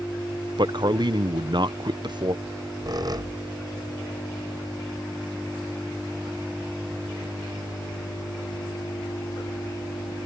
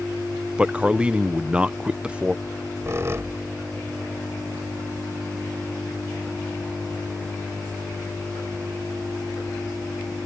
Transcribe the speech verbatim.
But Carlini would not quit the fort.